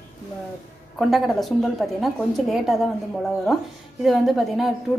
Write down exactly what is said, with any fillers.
கொண்டக்கடலை சுண்டல் பார்த்திங்கன்னா கொஞ்சம் லேட்டாக தான் வந்து முளை வரும். இது வந்து பார்த்திங்கன்னா டூ